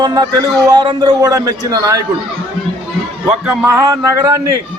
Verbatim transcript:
ఉన్న తెలుగు వారందరూ కూడా మెచ్చిన నాయకుడు. ఒక్క మహానగరాన్ని